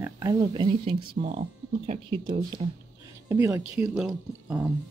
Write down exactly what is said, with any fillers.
I love anything small. Look how cute those are. That'd be like cute little um,